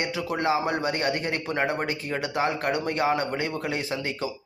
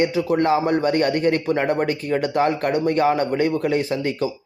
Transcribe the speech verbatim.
ஏற்றுக்கொள்ளாமல் வரி அதிகரிப்பு நடவடிக்கை எடுத்தால் கடுமையான விளைவுகளை சந்திக்கும்.